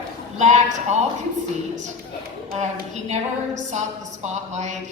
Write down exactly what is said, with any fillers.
lacked all conceit. Um, he never sought the spotlight.